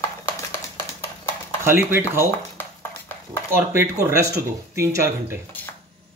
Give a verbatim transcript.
खाली पेट खाओ और पेट को रेस्ट दो तीन चार घंटे।